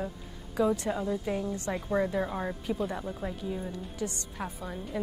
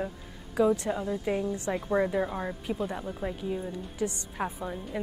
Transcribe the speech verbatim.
Go to other things like where there are people that look like you and just have fun. And